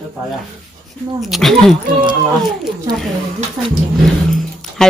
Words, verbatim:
大呀，还